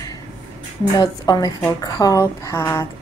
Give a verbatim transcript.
Not only for cold, but